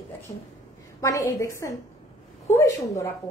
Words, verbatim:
দেখেন, মানে এই দেখছেন খুবই সুন্দর আপু।